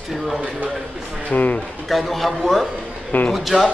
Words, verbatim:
Hmm. The guy don't have work, hmm. no job.